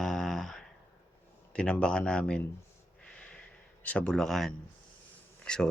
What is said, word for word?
uh, tinambakan namin sa Bulacan. So